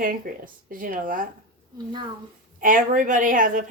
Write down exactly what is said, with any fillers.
pancreas. Did you know that? No. Everybody has a